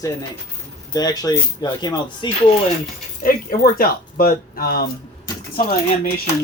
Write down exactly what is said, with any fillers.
and they, they actually uh, came out with a sequel, and it, it worked out. But um, some of the animation